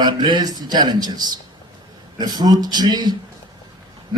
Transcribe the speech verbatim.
Address the challenges. The fruit tree